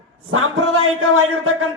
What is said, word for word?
ಸಾಂಪ್ರದಾಯಿಕವಾಗಿರ್ತಕ್ಕಂಥ